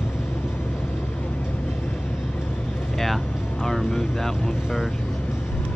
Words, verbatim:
Yeah, I'll remove that one first.